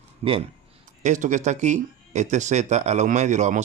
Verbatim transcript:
Bien, esto que está aquí, este z a la un medio lo vamos